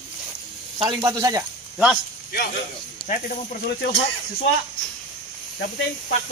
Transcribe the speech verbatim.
Saling bantu saja. Jelas? Ya. Saya tidak mempersulit siswa. Yang penting Pak